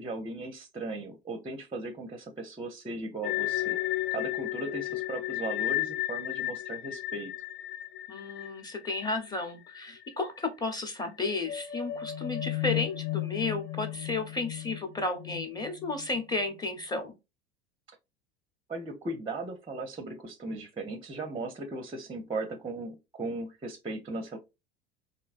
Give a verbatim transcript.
de alguém é estranho, ou tente fazer com que essa pessoa seja igual a você. Cada cultura tem seus próprios valores e formas de mostrar respeito. Hum, você tem razão. E como que eu posso saber se um costume diferente do meu pode ser ofensivo para alguém, mesmo sem ter a intenção? Olha, o cuidado ao falar sobre costumes diferentes já mostra que você se importa com, com respeito nas,